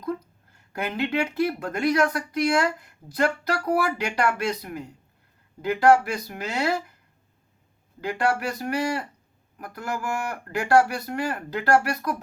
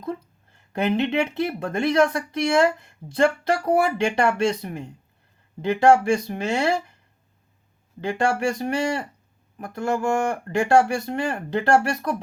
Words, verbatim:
candidate की बदली जा सकती है जब तक वह डेटाबेस में डेटाबेस में डेटाबेस में मतलब डेटाबेस में डेटाबेस को